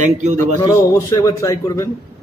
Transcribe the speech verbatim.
Thank you Debashis, আপনারা অবশ্যই একবার ট্রাই করবেন।